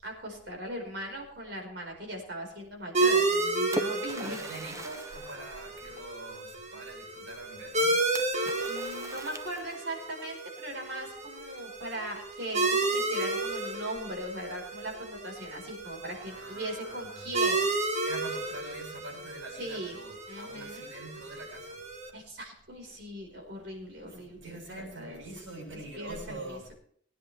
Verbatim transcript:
acostar al hermano con la hermana que ya estaba siendo mayor. Entonces, no tenía para que los padres disfrutaran verlo. No me acuerdo exactamente, pero era más como para que se convirtieran como en un nombre, o sea, era como la connotación así, como para que tuviese con quién. Era para mostrarle esa parte de la vida, sí. Pero aún así dentro de la casa. Exacto, y sí, horrible, horrible. Quiere ser enfermizo y peligroso.